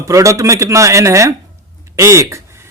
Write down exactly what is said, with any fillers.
Product में कितना n है, एक।